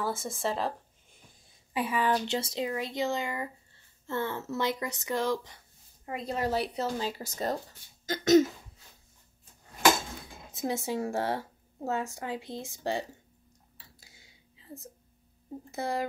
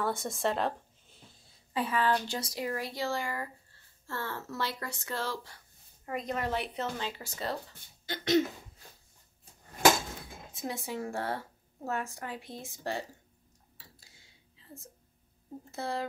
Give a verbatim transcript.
analysis setup. I have just a regular uh, microscope, a regular light field microscope. It's missing the last eyepiece, but has the